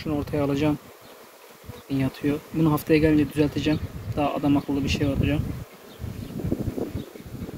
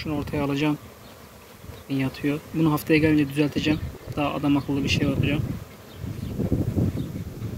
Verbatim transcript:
Şunu ortaya alacağım. Yatıyor. Bunu haftaya gelince düzelteceğim. Daha adam akıllı bir şey yapacağım.